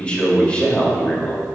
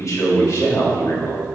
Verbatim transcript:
show we shall, he remarked,